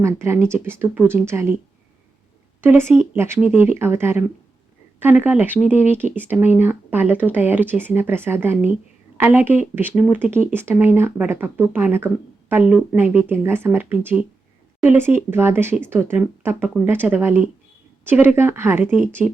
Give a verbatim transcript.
మంత్రాన్ని జపిస్తూ పూజించాలి. తులసి లక్ష్మీదేవి అవతారం కనుక లక్ష్మీదేవికి ఇష్టమైన పాలతో తయారు చేసిన ప్రసాదాన్ని, అలాగే విష్ణుమూర్తికి ఇష్టమైన వడపప్పు, పానకం, పళ్ళు నైవేద్యంగా సమర్పించి తులసి ద్వాదశి స్తోత్రం తప్పకుండా చదవాలి. చివరిగా హారతి ఇచ్చి